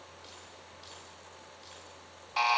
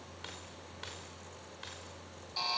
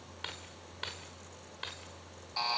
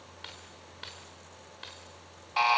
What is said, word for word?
(no speech)